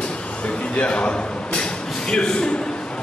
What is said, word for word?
Você entendi errado. Isso.